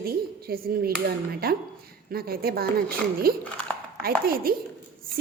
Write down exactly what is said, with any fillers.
ఇది చేసిన వీడియో అన్నమాట. నాకైతే బాగా నచ్చింది. అయితే ఇది